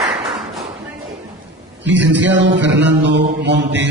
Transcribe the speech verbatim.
Licenciado Fernando Montes.